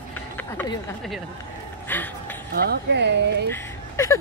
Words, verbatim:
Ano yun? Ano yun? Okay.